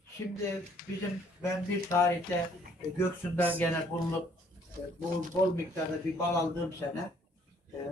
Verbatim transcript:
Şimdi bizim, ben bir tarihte e, Göksu'nda gene bulunup e, bu bol miktarda bir bal aldığım sene